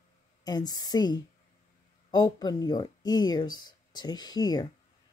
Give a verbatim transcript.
and see. Open your ears to hear